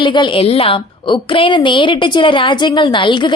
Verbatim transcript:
എല്ലാം ഉക്രൈന് നേരിട്ട് ചില രാജ്യങ്ങൾ നൽകുക